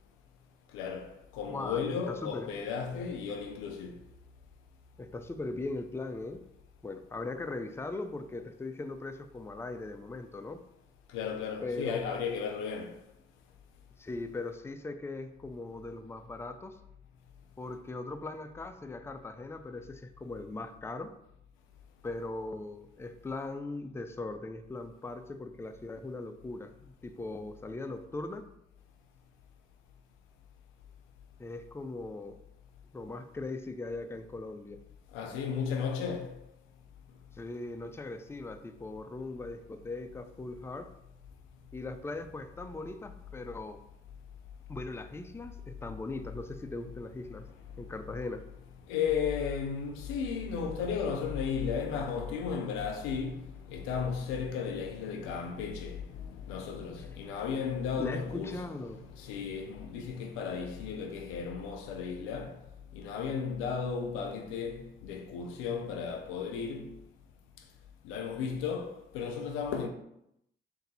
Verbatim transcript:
Claro, con Guay, está vuelo, súper, hospedaje y all inclusive. está súper bien el plan, ¿eh? Bueno, habría que revisarlo porque te estoy diciendo precios como al aire de momento, ¿no? Claro, claro, sí, ha- habría Pero que verlo bien. sí, pero sí sé que es como de los más baratos, porque otro plan acá sería Cartagena, pero ese sí es como el más caro. Pero es plan desorden, es plan parche porque la ciudad es una locura. Tipo salida nocturna es como lo más crazy que hay acá en Colombia. Ah, sí, mucha noche. Sí, noche agresiva, tipo rumba, discoteca, full hard. Y las playas pues están bonitas, pero bueno, las islas están bonitas. No sé si te gustan las islas en Cartagena. Eh, sí, nos gustaría conocer una isla. Es más, cuando estuvimos en Brasil, estábamos cerca de la isla de Campeche, nosotros, y nos habían dado La he un excurso. escuchado. Sí, dicen que es paradisíaca, que es hermosa la isla, y nos habían dado un paquete de excursión para poder ir. Lo hemos visto, pero nosotros estábamos en